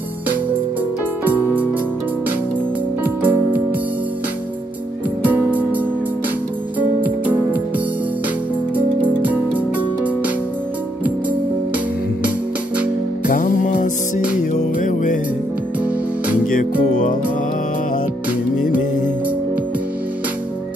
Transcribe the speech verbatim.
Kama sio wewe ningekuwa wapi mimi?